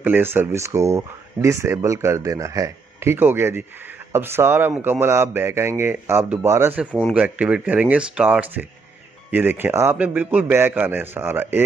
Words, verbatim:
Play service को disable कर देना है। ठीक हो गया जी। अब सारा मुकम्मल आप बैक आएंगे, आप दोबारा से फ़ोन को एक्टिवेट करेंगे स्टार्ट से। ये देखें आपने बिल्कुल बैक आना है सारा।